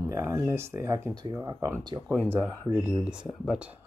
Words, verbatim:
Yeah, unless they hack into your account, your coins are really, really sad. But